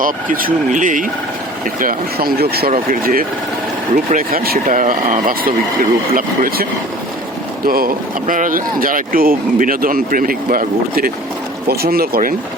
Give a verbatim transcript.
সব কিছু মিলেই একটা সংযোগ সড়কের যে রূপরেখা সেটা বাস্তবিক রূপ লাভ করেছে। তো আপনারা যারা একটু বিনোদন প্রেমিক বা ঘুরতে পছন্দ করেন